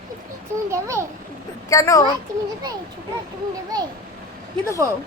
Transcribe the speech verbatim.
তুমি দেবে কেন? তুমি দেবে ছোট তুমি দেবে কি দেবো?